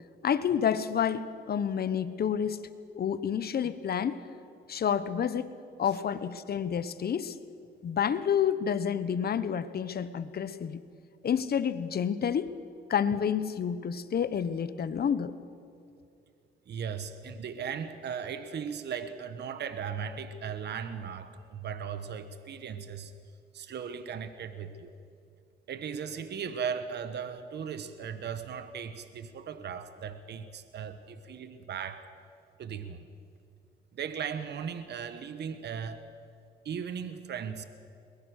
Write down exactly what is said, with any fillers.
I think that's why uh, many tourists who initially plan short visit often extend their stays. Bangalore doesn't demand your attention aggressively. Instead, it gently convinces you to stay a little longer. Yes, in the end, uh, it feels like uh, not a dramatic uh, landmark, but also experiences slowly connected with you. It is a city where uh, the tourist uh, does not takes the photograph that takes uh, the feeling back to the home. They climb morning, uh, leaving uh, evening friends